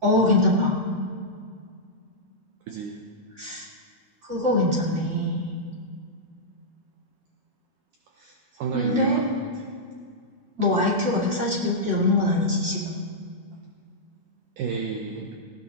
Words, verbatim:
어, 괜찮다. 그지? 그거 괜찮네. 상당히 근데 유용할 것 같아. 너 아이큐가 백사십이 넘는 건 아니지, 지금? 에이